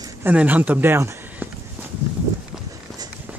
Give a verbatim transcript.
and then hunt them down.